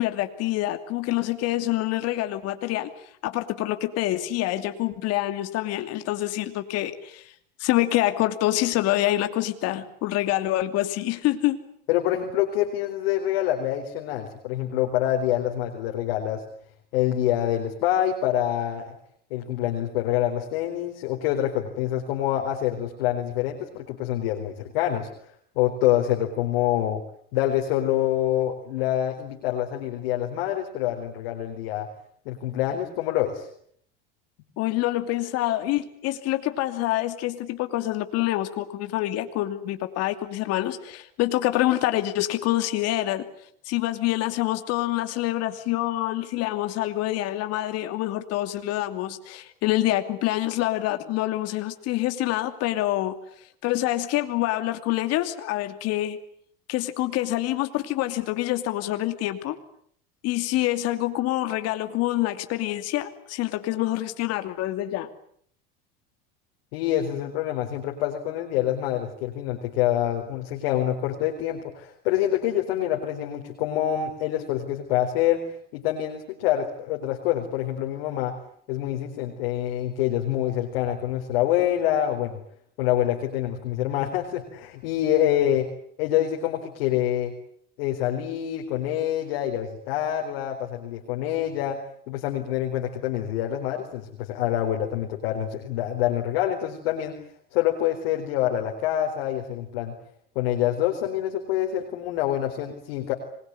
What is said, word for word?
de actividad, como que no se quede solo en el regalo material, aparte por lo que te decía, ella cumple años también, entonces siento que se me queda corto si solo hay una cosita, un regalo o algo así. Pero, por ejemplo, ¿qué piensas de regalarle adicional? Si, por ejemplo, para el Día de las Madres le regalas el día del spa y para el cumpleaños les puedes regalar los tenis, ¿o qué otra cosa? ¿Piensas cómo hacer dos planes diferentes? Porque pues son días muy cercanos. O todo hacerlo como darle solo, la, invitarla a salir el Día de las Madres, pero darle un regalo el día del cumpleaños, ¿cómo lo ves? Hoy no lo he pensado. Y es que lo que pasa es que este tipo de cosas lo planeamos como con mi familia, con mi papá y con mis hermanos. Me toca preguntar a ellos qué consideran. Si más bien hacemos toda una celebración, si le damos algo de Día de la Madre o mejor todo se lo damos en el día de cumpleaños. La verdad no lo hemos gesti- gestionado, pero, pero ¿sabes qué? Voy a hablar con ellos a ver qué, qué, se- con qué salimos porque igual siento que ya estamos sobre el tiempo. Y si es algo como un regalo, como una experiencia, siento que es mejor gestionarlo desde ya. Sí, ese es el problema. Siempre pasa con el Día de las Madres, que al final te queda, un- se queda uno corto de tiempo. Pero siento que ellos también aprecian mucho como el esfuerzo que se puede hacer y también escuchar otras cosas. Por ejemplo, mi mamá es muy insistente en que ella es muy cercana con nuestra abuela, o bueno, con la abuela que tenemos con mis hermanas. Y eh, ella dice como que quiere eh, salir con ella, ir a visitarla, pasar el día con ella, y pues también tener en cuenta que también es el Día de las Madres, entonces pues a la abuela también toca darle, un- da- darle un regalo, entonces también solo puede ser llevarla a la casa y hacer un plan con ellas dos, también eso puede ser como una buena opción, si en ca-